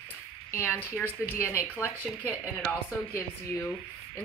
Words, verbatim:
And here's the D N A collection kit, and it also gives you